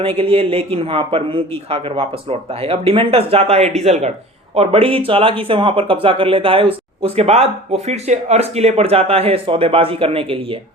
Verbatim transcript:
करने के लिए, लेकिन वहां पर मुंह की खाकर वापस लौटता है। अब डिमेंटस जाता है डीजलगढ़ और बड़ी ही चालाकी से वहां पर कब्जा कर लेता है। उस, उसके बाद वो फिर से अर्श किले पर जाता है सौदेबाजी करने के लिए।